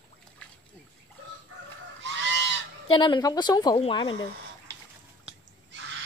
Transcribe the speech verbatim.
Cho nên mình không có xuống phụ ngoại mình được.